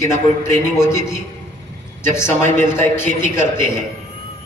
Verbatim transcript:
कि ना कोई ट्रेनिंग होती थी। जब समय मिलता है खेती करते हैं,